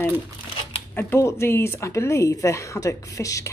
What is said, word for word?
Um, I bought these, I believe they're haddock fish